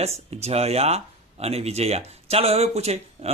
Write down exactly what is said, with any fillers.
જયા અને વિજયા. ચાલો હવે પૂછે